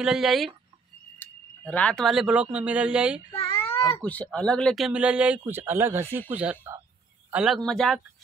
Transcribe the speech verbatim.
मिलल जाई, रात वाले ब्लॉक में मिलल जाई और कुछ अलग लेके मिलल जाई, कुछ अलग हंसी, कुछ अलग मजाक।